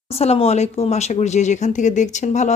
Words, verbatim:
আসসালামু আলাইকুম, আশা করি যে যেখান থেকে দেখছেন ভালো